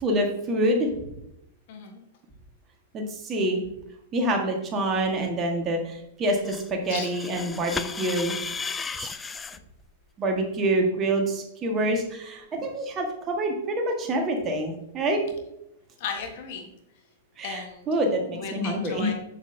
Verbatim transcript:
full of food. Mm-hmm. Let's see. We have lechon and then the fiesta spaghetti and barbecue, barbecue grilled skewers. I think we have covered pretty much everything, right? I agree. And Food that makes me we've enjoyed hungry.